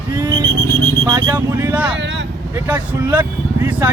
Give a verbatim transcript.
की माझ्या मुलीला एका क्षुल्लक फीसाठी